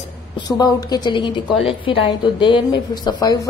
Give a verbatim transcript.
सुबह उठ के चली गई थी कॉलेज, फिर आई तो देर में, फिर सफाई